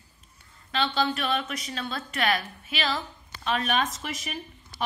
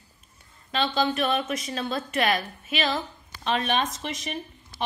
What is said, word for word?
Now come to our question number twelve. Here our last question